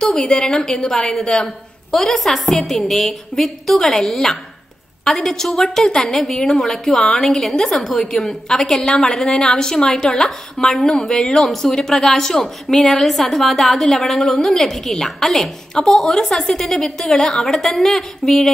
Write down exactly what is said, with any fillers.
വിത്തു വിതരണം എന്ന് പറയുന്നത് ഒരു സസ്യത്തിന്റെ വിത്തുകളെല്ലാം അതിന്റെ ചുവട്ടിൽ തന്നെ വീണു മുളയ്ക്കുകയാണെങ്കിൽ എന്ത് സംഭവിക്കും? അവയ്ക്കെല്ലാം വളരുന്നതിന് ആവശ്യമായിട്ടുള്ള മണ്ണും വെള്ളവും സൂര്യപ്രകാശവും മിനറൽസ് അഥവാ ധാതു ലവണങ്ങളും ഒന്നും ലഭിക്കില്ല, അല്ലെ? അപ്പോ ഒരു സസ്യത്തിന്റെ വിത്തുകൾ അവിടെ തന്നെ വീഴ